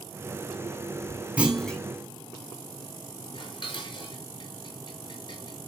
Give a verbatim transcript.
(no speech)